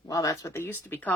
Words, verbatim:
Well, that's what they used to be called.